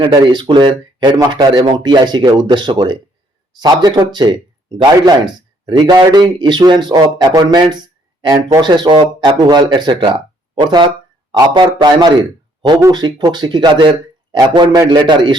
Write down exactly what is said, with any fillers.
Secondary স্কুলের headmaster এবং টিআইসিকে উদ্দেশ্য করে। সাবজেক্ট হচ্ছে guidelines regarding issuance of appointments and process of approval etcetera, অর্থাৎ আপার প্রাইমারির হবু শিক্ষক শিক্ষিকাদের অ্যাপয়েন্টমেন্ট লেটার